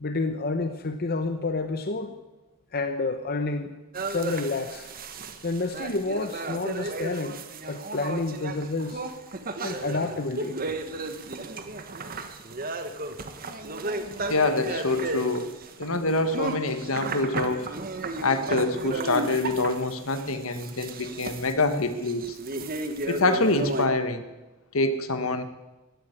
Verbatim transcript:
between earning fifty thousand per episode and uh, earning several lakhs. The industry rewards not just talent, but planning, perseverance, and adaptability. Yeah, that's so true. You know, there are so many examples of actors who started with almost nothing and then became mega hit leads. It's actually inspiring. Take someone